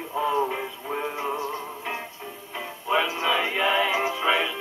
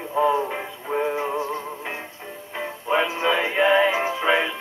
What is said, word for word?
always will. When the Yanks raise